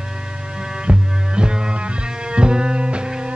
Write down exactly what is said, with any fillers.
(no speech)